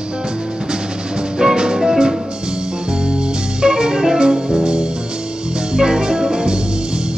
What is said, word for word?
(no speech)